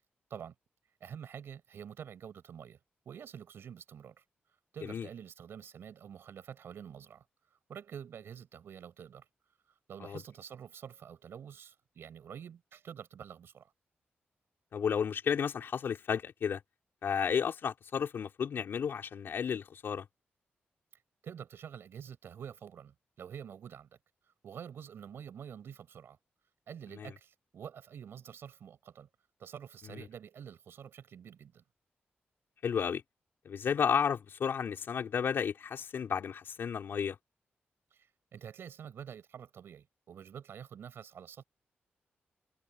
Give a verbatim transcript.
طبعًا، أهم حاجة هي متابعة جودة المَيّة وقياس الأكسجين باستمرار. تقدر جميل. تقلل استخدام السماد أو مخلفات حوالين المزرعة، وركّز بأجهزة تهوية لو تقدر. لو لاحظت حاضر. تصرُّف صرف أو تلوث يعني قريب، تقدر تبلّغ بسرعة. طب ولو المشكلة دي مثلًا حصلت فجأة كده، فإيه أسرع تصرُّف المفروض نعمله عشان نقلل الخسارة؟ تقدر تشغّل أجهزة تهوية فورًا لو هي موجودة عندك، وغيّر جزء من المَيّة بمَيّة نضيفة بسرعة. قلل تمام. الأكل ووقّف أي مصدر صرف مؤقتًا. التصرُّف السريع إمم. ده بيقلل الخسارة بشكل كبير جدًا. حلو أوي. طب إزاي بقى أعرف بسرعة إن السمك ده بدأ يتحسن بعد ما حسِّننا المَيّة؟ أنت هتلاقي السمك بدأ يتحرك طبيعي ومش بيطلع ياخد نَفَس على السطح.